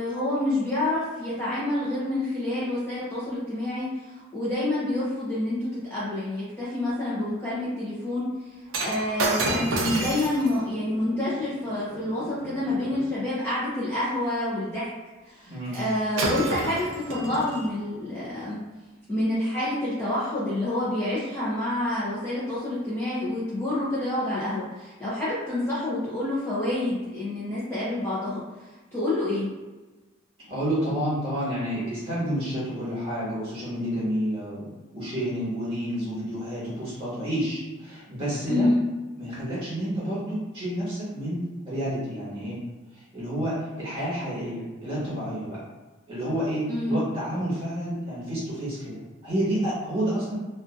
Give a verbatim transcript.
هو مش بيعرف يتعامل غير من خلال وسائل التواصل الاجتماعي، ودايمًا بيرفض إن أنتم تتقابلوا، يعني يكتفي مثلًا بمكالمة تليفون. آآ كان دايمًا م يعني منتشر ف في الوسط كده ما بين الشباب قعدة القهوة والضحك. إمم. آآ وأنت حابب تطلّعه من ال من الحالة التوحُّد اللي هو بيعيشها مع وسائل التواصل الاجتماعي وتجرّه كده يقعد على القهوة. لو حابب تنصحه وتقول له فوايد إن الناس تقابل بعضها، تقول له إيه؟ أقول له طبعًا، طبعًا يعني استخدم الشات وكل حاجة والسوشيال ميديا جميلة وsharing وreels وفيديوهات وبوستات وعيش، بس ده إمم. ما يخلّكش إن أنت برضه تشيل نَفْسك من reality يعني إيه، اللي هو الحياة الحقيقية اللي هي الطبيعية بقى، اللي هو إيه، اللي هو إمم. التعامل فعلًا يعني face to face كده، هي دي أ هو ده أصلًا